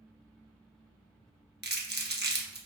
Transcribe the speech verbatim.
(no speech)